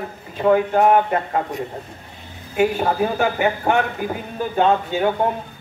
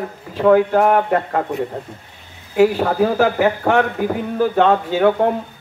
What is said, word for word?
বিষয়টা ব্যাখ্যা করে থাকি। এই স্বাধীনতা ব্যাখ্যার বিভিন্ন যা যেরকম